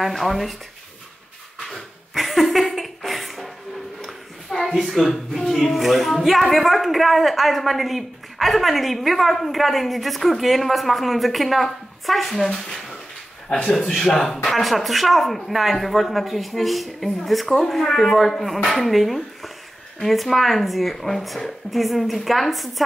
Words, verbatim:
Nein, auch nicht. Disco gehen wollten. Ja, wir wollten gerade, also meine Lieben, also meine Lieben, wir wollten gerade in die Disco gehen. Was machen unsere Kinder? Zeichnen. Anstatt zu schlafen. Anstatt zu schlafen. Nein, wir wollten natürlich nicht in die Disco. Wir wollten uns hinlegen. Und jetzt malen sie. Und die sind die ganze Zeit